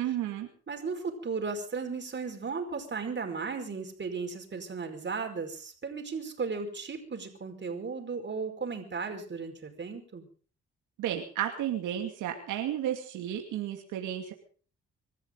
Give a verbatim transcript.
Uhum. Mas no futuro, as transmissões vão apostar ainda mais em experiências personalizadas, permitindo escolher o tipo de conteúdo ou comentários durante o evento? Bem, a tendência é investir em experiências